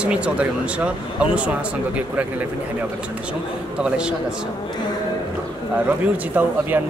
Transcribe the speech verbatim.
लक्ष्मी चौधरी हुनुहुन्छ आउनुस् उहाँसँग केही कुराकानीलाई पनि हामी अगाडि चढ्नेछौँ। तपाईँलाई स्वागत छ। रबिउर जिताउ अभियान